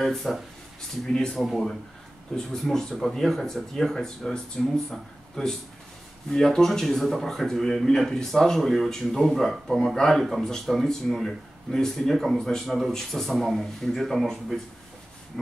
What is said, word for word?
степеней свободы. То есть вы сможете подъехать, отъехать, растянуться. То есть я тоже через это проходил. Меня пересаживали очень долго, помогали, там за штаны тянули. Но если некому, значит надо учиться самому. Где-то может быть